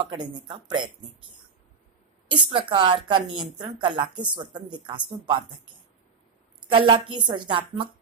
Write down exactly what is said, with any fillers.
पकड़ने का प्रयत्न किया। इस प्रकार का नियंत्रण कला के स्वतंत्र विकास में बाधक है। कला की सृजनात्मक